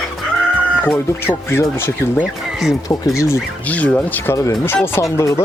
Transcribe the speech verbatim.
koyduk. Çok güzel bir şekilde bizim Tokyo civcivlerini çıkarıvermiş. O sandığı da